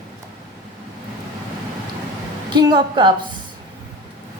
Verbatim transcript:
King of Cups.